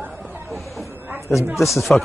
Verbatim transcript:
This, this is fucking